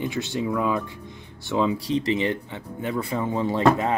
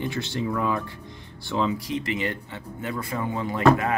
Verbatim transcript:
interesting rock, so I'm keeping it. I've never found one like that.